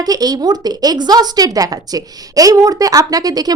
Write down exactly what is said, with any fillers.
এই মুহূর্তে এক্সস্টেড দেখাচ্ছে, এই মুহূর্তে আপনাকে দেখে